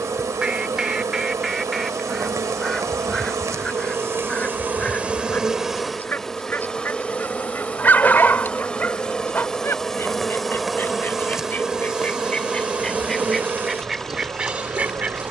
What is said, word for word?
(no speech)